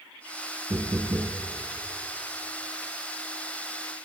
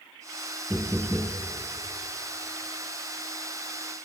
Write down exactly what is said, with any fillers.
(no speech)